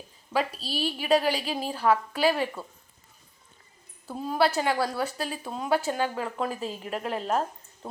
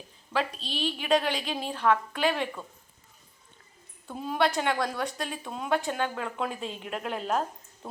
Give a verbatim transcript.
But ಈ ಗಿಡಗಳಿಗೆ ನೀರು ಹಾಕಲೇಬೇಕು. ತುಂಬ ಚೆನ್ನಾಗಿ ಒಂದು ವರ್ಷದಲ್ಲಿ ತುಂಬ ಚೆನ್ನಾಗಿ ಬೆಳ್ಕೊಂಡಿದೆ ಈ ಗಿಡಗಳೆಲ್ಲ.